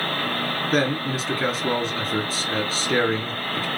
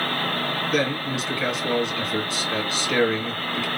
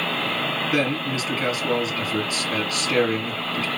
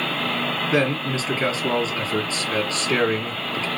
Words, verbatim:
Then Mister Caswell's efforts at staring